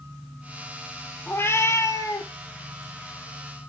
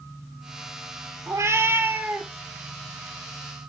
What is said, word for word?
(no speech)